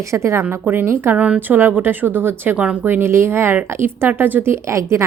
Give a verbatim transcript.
একসাথে রান্না করে নিই, কারণ ছোলার বুটটা শুধু হচ্ছে গরম করে নিলেই হয়। আর ইফতারটা যদি একদিন